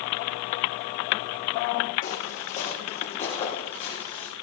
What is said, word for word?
(no speech)